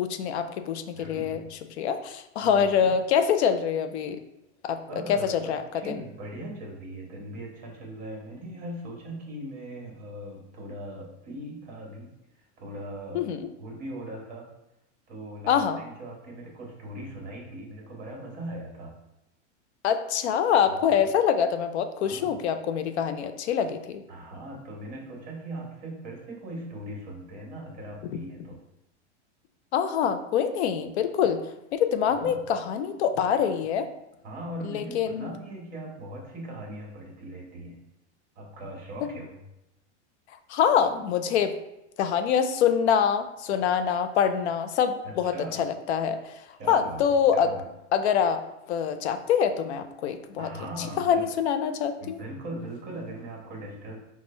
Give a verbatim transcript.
पूछने आपके पूछने के लिए शुक्रिया। और कैसे चल रही है अभी आप कैसा चल रहा है आपका दिन? नहीं, बढ़िया चल रही है, दिन भी अच्छा चल रहा है। मैंने यार सोचा कि मैं अ, थोड़ा फ्री था अभी, थोड़ा हुँ, हुँ। बोर भी हो रहा था, तो हाँ, लास्ट टाइम हाँ। जो आपने मेरे को स्टोरी सुनाई थी, मेरे को बड़ा मज़ा आया था। अच्छा, आपको ऐसा लगा था, मैं बहुत खुश हूँ कि आपको मेरी कहानी अच्छी लगी थी। हाँ, तो मैंने सोचा कि आपसे फिर से कोई स्टोरी सुनते हैं ना, अगर आप फ्री हैं तो। हाँ, हाँ, कोई नहीं, बिल्कुल। मेरे दिमाग में हाँ, एक कहानी तो आ रही है, हाँ, और मैंने लेकिन सुना भी है कि आप बहुत सी कहानियाँ पढ़ती रहती हैं, आपका शौक है वो। हाँ, मुझे कहानियाँ सुनना, सुनाना, पढ़ना सब बहुत अच्छा, अच्छा लगता है। क्या हाँ, बात है, तो क्या अग बात है। अगर आप चाहते हैं तो मैं आपको एक बहुत ही अच्छी हाँ, कहानी बिल, सुनाना चाहती हूँ। बिल्कुल बिल्कुल, अगर मैं आपको डिस्टर्ब